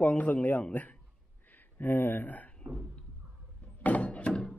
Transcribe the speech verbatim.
光风的样子。嗯。